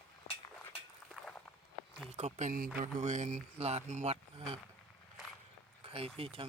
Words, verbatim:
นี่ก็เป็นบริเวณลานวัดนะฮะใครที่จะ